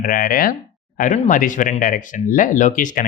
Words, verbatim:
பண்றாரு. அருண் மாதேஸ்வரன் டைரக்ஷன்ல லோகேஷ் கனகராஜ்